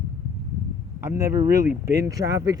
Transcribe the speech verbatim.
I've never really been traffic